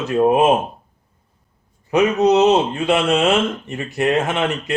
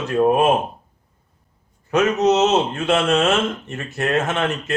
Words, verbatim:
거죠. 결국 유다는 이렇게 하나님께